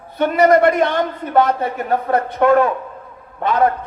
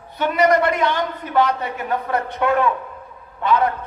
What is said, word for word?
सुनने में बड़ी आम सी बात है कि नफरत छोड़ो, भारत